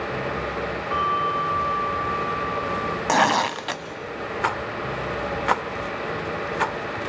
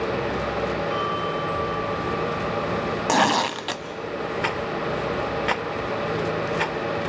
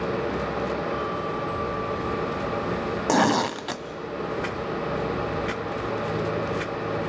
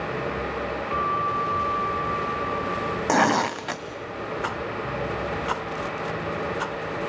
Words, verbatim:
(no speech)